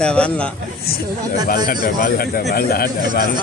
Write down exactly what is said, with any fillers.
Ada bala. Ada bala, ada bala, ada bala, ada bala.